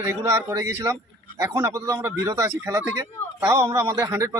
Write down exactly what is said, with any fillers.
Regular করে গিয়েছিলাম। এখন আপাতত আমরা বিরত আছি খেলা থেকে, তাও আমরা আমাদের হান্ড্রেড